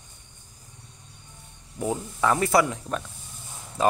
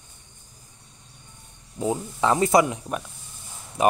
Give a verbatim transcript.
bốn tám mươi phân này các bạn. Đó.